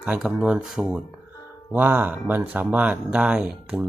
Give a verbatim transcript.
การคำนวณสูตรว่ามันสามารถได้ถึง